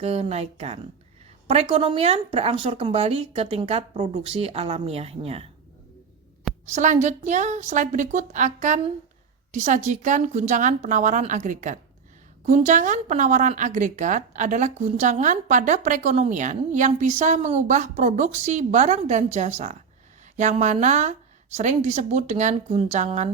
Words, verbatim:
kenaikan. Perekonomian berangsur kembali ke tingkat produksi alamiahnya. Selanjutnya, slide berikut akan disajikan guncangan penawaran agregat. Guncangan penawaran agregat adalah guncangan pada perekonomian yang bisa mengubah produksi barang dan jasa, yang mana sering disebut dengan guncangan